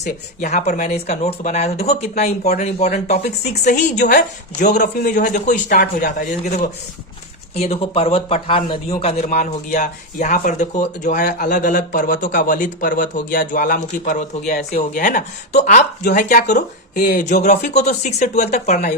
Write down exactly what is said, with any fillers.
से यहाँ पर मैंने इसका नोट्स बनाया था। देखो कितना इंपॉर्टेंट इंपॉर्टेंट टॉपिक सिक्स से ही जो है ज्योग्राफी में जो है देखो स्टार्ट हो जाता है। जैसे कि देखो ये देखो पर्वत पठार नदियों का निर्माण हो गया, यहाँ पर देखो जो है अलग अलग पर्वतों का वलित पर्वत हो गया, ज्वालामुखी पर्वत हो गया, ऐसे हो गया है ना। तो आप जो है क्या करो, ज्योग्राफी को तो सिक्स से ट्वेल्व तक पढ़ना है।